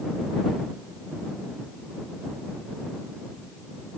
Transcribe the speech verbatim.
(no speech)